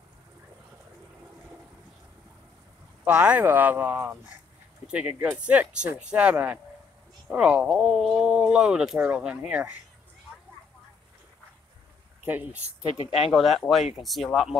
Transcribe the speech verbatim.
five of them. You take a good six or seven. There's a whole load of turtles in here. Okay, you take an angle that way, you can see a lot more.